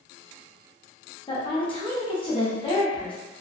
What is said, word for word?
But by the time it gets to the third person,